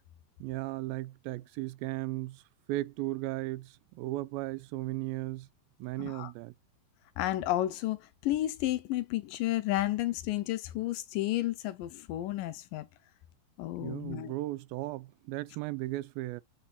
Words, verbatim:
Yeah, like taxi scams, fake tour guides, overpriced souvenirs, many of that. And also, please take my picture, random strangers who steals our phone as well. Oh Yo, man. bro, stop. That's my biggest fear.